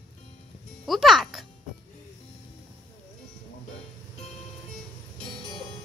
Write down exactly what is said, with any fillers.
We're back.